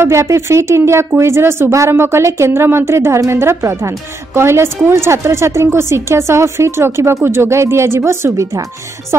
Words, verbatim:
व्यापी fit India quiz रो शुभारंभ कले केंद्र मंत्री धर्मेंद्र प्रधान। कहले स्कूल छात्र छात्री को शिक्षा सह फिट रखिबाकू जोगाई दिया जिवो सुविधा।